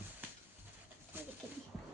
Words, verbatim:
Look at me.